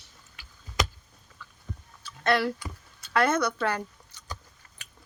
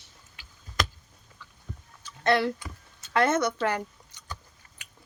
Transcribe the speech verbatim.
And I have a friend